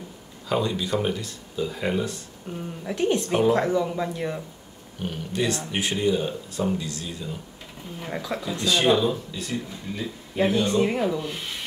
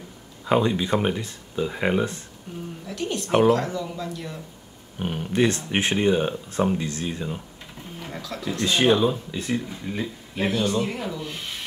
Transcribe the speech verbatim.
How he become like this? The hairless? Mm, I think it's been long? quite long, one year. Mm, this yeah. is usually uh, some disease, you know. Mm, I quite concerned. Is she alone? Is he li yeah, living he's alone? living alone.